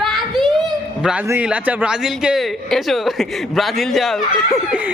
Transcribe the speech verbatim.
Brazil. আচ্ছা ব্রাজিলকে এসো, Brazil যাও।